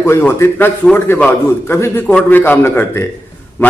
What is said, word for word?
कोई होते, इतना चोट के बावजूद कभी भी कोर्ट में काम न करते।